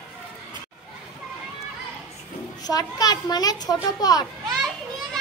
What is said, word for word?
Shortcut মানে ছোট পথ।